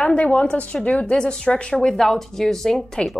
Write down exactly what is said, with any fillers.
And they want us to do this structure without using tables.